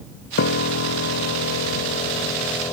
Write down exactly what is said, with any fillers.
(no speech)